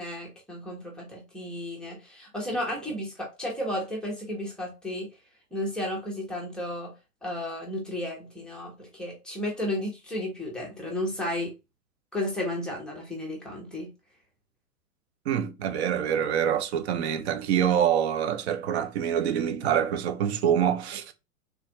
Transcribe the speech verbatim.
snack, non compro patatine, o se no anche i bisco certe volte penso che i biscotti non siano così tanto, uhm, nutrienti, no, perché ci mettono di tutto e di più dentro, non sai cosa stai mangiando alla fine dei conti. Mh, è vero, è vero, è vero, assolutamente. Anch'io cerco un attimino di limitare questo consumo.